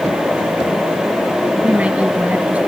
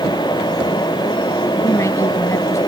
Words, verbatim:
Ini naik internet.